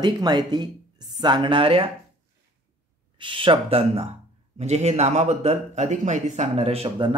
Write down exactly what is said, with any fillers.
अधिक माहिती सांगणाऱ्या शब्दांना, म्हणजे हे नामाबद्दल अधिक माहिती सांगणाऱ्या शब्दांना